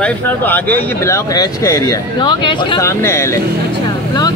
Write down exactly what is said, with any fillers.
Five star तो आगे ये ब्लॉक एच का एरिया है, ब्लॉक एच और का सामने एल है। अच्छा, ब्लॉक